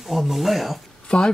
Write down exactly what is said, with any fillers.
on the left, five